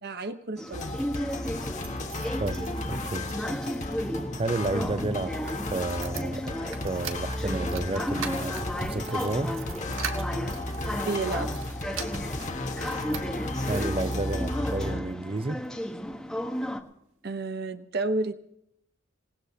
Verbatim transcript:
عيب كوليسترول. هل اللعيب ده بيلعب في في واحدة من الدوريات الستة؟ بيلعب. هل اللعيب ده بيلعب في الدوري الإنجليزي؟ الدوري